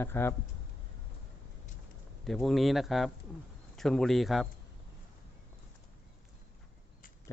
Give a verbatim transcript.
นะครับเดี๋ยวพรุ่งนี้นะครับชลบุรีครับ